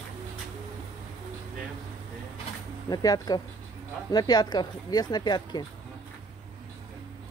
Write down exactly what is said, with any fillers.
На пятках. На пятках. Вес на пятки.